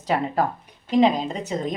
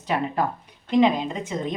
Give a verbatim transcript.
ആണ് കേട്ടോ. പിന്നെ വേണ്ടത് ചെറിയ